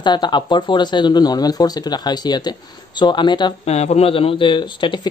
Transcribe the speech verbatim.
এটা upper force আছে যোনটো নৰ্মেল ফ'ৰ্চ এইটো ৰাখা হৈছে ইয়াতে সো আমি এটা ফৰ্মুলা জানো যে ষ্টেটিক